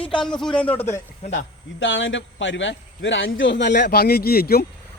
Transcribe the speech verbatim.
ഈ കാണുന്ന സൂര്യൻ തോട്ടത്തില് കണ്ടാ ഇതാണ് എന്റെ പരിവേ. ഇതൊരു അഞ്ചു ദിവസം നല്ല ഭംഗിക്ക് വയ്ക്കും.